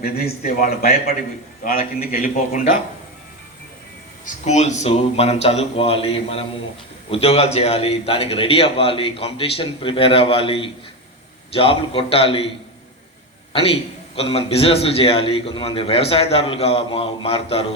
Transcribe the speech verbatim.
బెదిరిస్తే వాళ్ళు భయపడి వాళ్ళ కిందకి వెళ్ళిపోకుండా స్కూల్స్ మనం చదువుకోవాలి, మనము ఉద్యోగాలు చేయాలి, దానికి రెడీ అవ్వాలి, కాంపిటీషన్ ప్రిపేర్ అవ్వాలి, జాబ్లు కొట్టాలి అని కొంతమంది బిజినెస్లు చేయాలి, కొంతమంది వ్యవసాయదారులుగా మారుతారు.